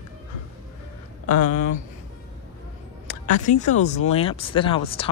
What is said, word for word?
Um, I think those lamps that I was talking